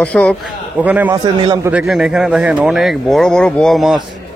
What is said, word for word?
দর্শক ওখানে মাছের নিলাম তো দেখলেন, এখানে দেখেন অনেক বড় বড় বোয়াল মাছ।